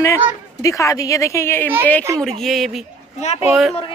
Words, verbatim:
ने दिखा दी। ये देखें, ये एक ही मुर्गी है ये भी। और